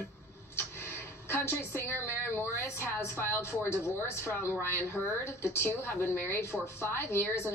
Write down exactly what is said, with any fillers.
Country singer Maren Morris has filed for divorce from Ryan Hurd. The two have been married for five years and